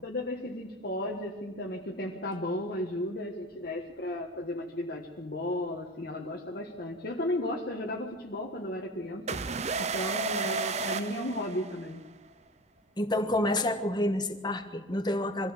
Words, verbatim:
Toda vez que a gente pode, assim, também que o tempo tá bom, ajuda, a gente desce pra fazer uma atividade com bola, assim, ela gosta bastante. Eu também gosto, eu jogava futebol quando eu era criança, então é, pra mim é um hobby também. Então comece a correr nesse parque, no teu local